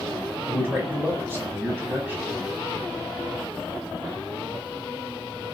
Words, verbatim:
And we direct your motor in your direction.